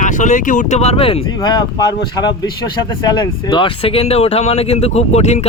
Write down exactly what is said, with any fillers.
আসলে কি উঠতে পারবেন? জি ভাইয়া পারবো, সারা বিশ্বের সাথে চ্যালেঞ্জ। দশ সেকেন্ডে ওঠা মানে কিন্তু খুব কঠিন।